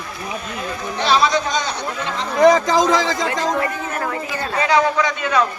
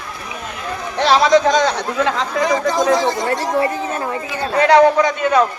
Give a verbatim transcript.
আমাদের দুজনে হাত এটা ওপরে দিয়ে দাও।